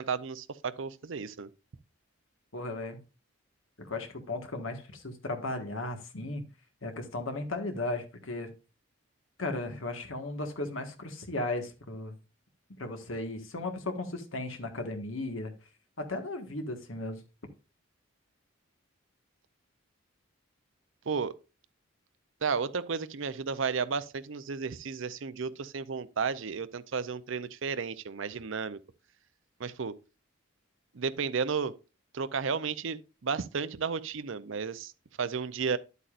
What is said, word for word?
sentado no sofá que eu vou fazer isso. Porra, velho. Eu acho que o ponto que eu mais preciso trabalhar, assim, é a questão da mentalidade, porque, cara, eu acho que é uma das coisas mais cruciais pro, pra você ir ser uma pessoa consistente na academia, até na vida, assim mesmo. Pô, tá, outra coisa que me ajuda a variar bastante nos exercícios é se um dia eu tô sem vontade, eu tento fazer um treino diferente, mais dinâmico. Mas, pô, dependendo, trocar realmente bastante da rotina, mas fazer um dia